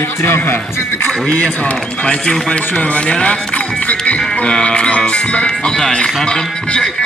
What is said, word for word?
Треха уехал пойти в большую Валера. Э, ну да, Александр.